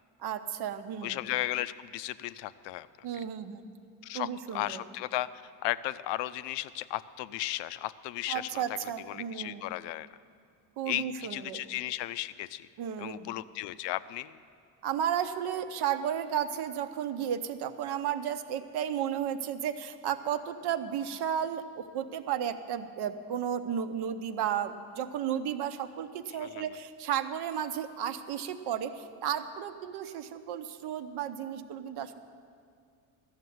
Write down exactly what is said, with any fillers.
আচ্ছা, হুম, ওইসব হুম। জায়গায় গেলে খুব ডিসিপ্লিন থাকতে হয় আপনাকে। হুম, হুম, হুম। শক খুবই আর সুন্দর। সত্যি কথা আরেকটা আরো জিনিস হচ্ছে আত্মবিশ্বাস। আত্মবিশ্বাস আচ্ছা, না থাকলে আচ্ছা। জীবনে কিছুই হুম। করা যায় না। এই খুবই কিছু, সুন্দর। কিছু জিনিস আমি শিখেছি এবং হুম। উপলব্ধি হয়েছে। আপনি? আমার আসলে সাগরের কাছে যখন গিয়েছি, তখন আমার জাস্ট একটাই মনে হয়েছে যে আ কতটা বিশাল হতে পারে একটা আ কোনো ন নদী বা যখন নদী বা সকল কিছু হুম, হুম, আসলে হুম। সাগরের মাঝে আস এসে পড়ে, তারপরেও কিন্তু সে সকল স্রোত বা জিনিসগুলো কিন্তু আস